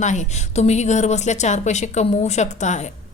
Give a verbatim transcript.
नाही. तुम्ही घर बसल्या चार पैसे कमवू शकता.